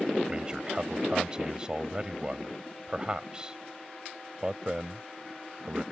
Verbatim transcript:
Major Cavalcanti is already one, perhaps, but then, a